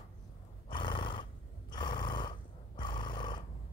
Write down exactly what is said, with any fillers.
(no speech)